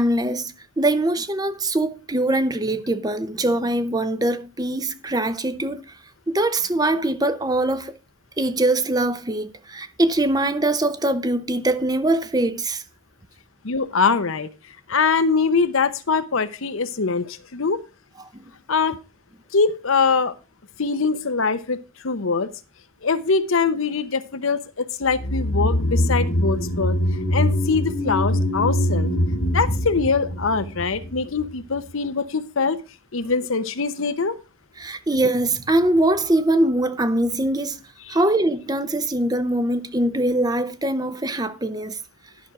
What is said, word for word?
Timeless. The emotion are so pure and relatable. Joy, wonder, peace, gratitude. That's why people all of ages love it. It reminds us of the beauty that never fades. You are right. And maybe that's why poetry is meant to do. Uh, keep uh, feelings alive with through words. Every time we read daffodils, it's like we walk beside Wordsworth and see the flowers ourselves. That's the real art, right? Making people feel what you felt even centuries later. Yes, and what's even more amazing is how he returns a single moment into a lifetime of happiness.